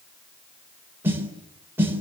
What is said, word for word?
(no speech)